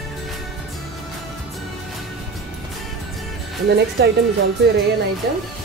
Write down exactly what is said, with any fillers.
And the next item is also a rayon item.